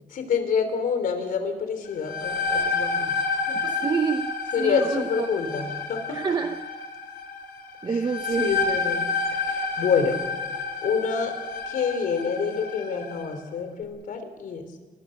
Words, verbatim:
Sí, tendría como una vida muy parecida a, a los vampiros. Sí. Sería súper oculta. Sí, es verdad. Bueno, una que viene de lo que me acabaste de preguntar y es,